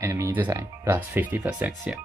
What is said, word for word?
and the mini design plus fifty percent here.